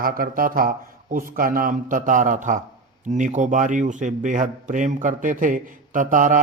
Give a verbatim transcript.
करता था उसका नाम ततारा था। निकोबारी उसे बेहद प्रेम करते थे। ततारा